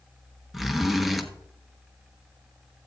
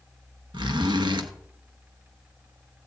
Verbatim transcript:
(no speech)